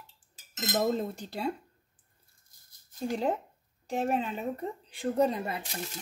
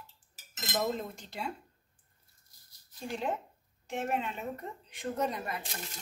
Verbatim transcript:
ஒரு பவுலில் ஊற்றிட்டேன். இதில் தேவையான அளவுக்கு சுகர் நம்ம ஆட் பண்ணிக்கலாம்.